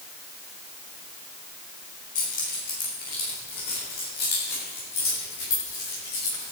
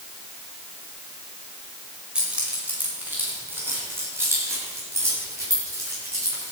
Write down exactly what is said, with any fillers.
(no speech)